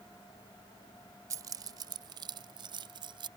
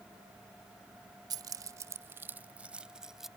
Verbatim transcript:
(no speech)